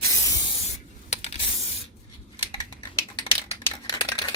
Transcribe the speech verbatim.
(no speech)